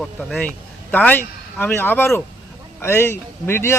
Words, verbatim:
নিরাপত্তা নেই। তাই আমি আবারও এই মিডিয়া